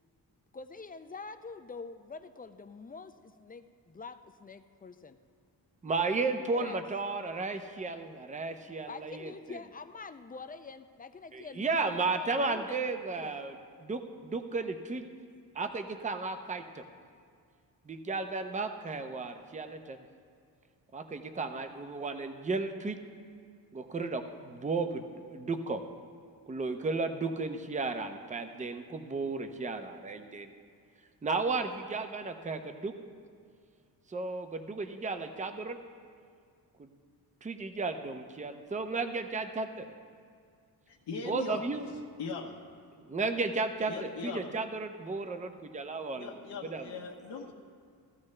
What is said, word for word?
Because the radical, the most snake, black snake person. Ma yen pon motor racial racial la yen. Aman bore yen, lakini yen. Ya ma taman ke duk duk ke tweet aka ji kan aka ito. Big gal ben ba ka war cialata. Aka ji kan wan jel tweet go kur dok bo dukko. Kuloy kala duken siaran pat den ku bo re siaran re den. Na war ji gal ben ka ka duk. So gaduga jijal la chadurut ku twi jijal dong chial so ngak ja chat all of you yeah ngak ja chat chat twi ja chadurut bor rot ku jala wal gada